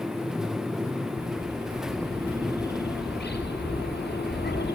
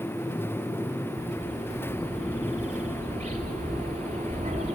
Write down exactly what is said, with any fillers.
(no speech)